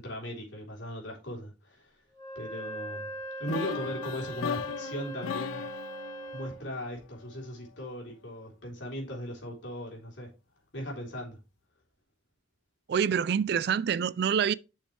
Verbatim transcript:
Centroamérica, que pasaban otras cosas. Pero es muy loco ver cómo eso, como la ficción también muestra estos sucesos históricos, pensamientos de los autores, no sé, me deja pensando. Oye, pero qué interesante, no, no la vi